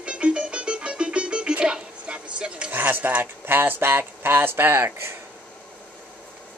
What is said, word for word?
Pass back, pass back, pass back.